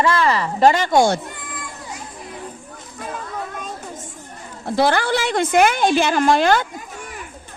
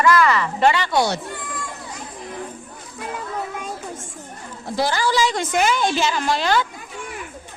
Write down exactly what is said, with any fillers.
দৰা ক'ত দৰা ওলাই গৈছে এই বিয়াৰ সময়ত